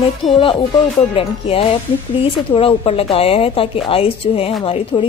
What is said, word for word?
मैं थोड़ा ऊपर ऊपर ब्लेंड किया है, अपनी क्रीज से थोड़ा ऊपर लगाया है ताकि आईज जो है हमारी थोड़ी